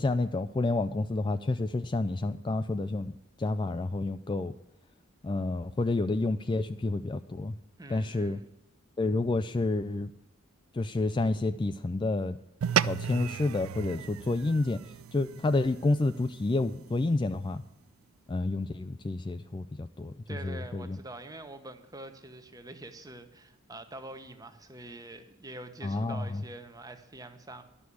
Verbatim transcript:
像那种互联网公司的话，确实是像你像刚刚说的用 Java， 然后用 Go， 嗯，或者有的用 P H P 会比较多。嗯、但是，对，如果是就是像一些底层的搞嵌入式的，或者说做硬件，就它的公司的主体业务做硬件的话，嗯，用这这一些会比较多。对对，我知道，因为我本科其实学的也是呃 Double E 嘛，所以也有接触到一些什么 S T M 三。